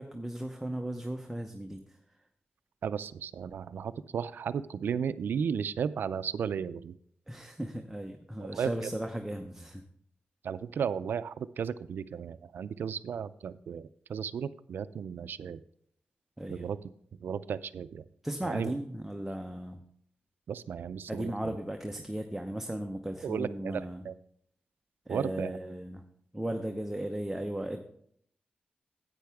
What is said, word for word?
بظروفها انا بظروفها يا زميلي. لا بس بس انا انا حاطط واحد حاطط كوبليه مي- ليه لشاب على صوره ليا برضه. ايوه والله الشاب بجد. الصراحة جامد. على فكره والله حاطط كذا كوبليه كمان، يعني عندي كذا صوره بتاعت كذا صوره كوبليهات من شهاب. ايوه. الحوارات الحوارات بتاعت شهاب يعني. تسمع يعني قديم ولا بسمع يعني لسه بقول قديم لك. عربي بقى كلاسيكيات يعني مثلا ام بقول لك كلثوم؟ انا ورده يعني. آه، وردة جزائرية، ايوه.